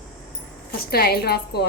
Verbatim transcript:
First oil రాసుకోవాలి.